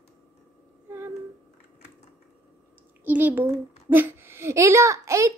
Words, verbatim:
Um, il est beau. Et là, et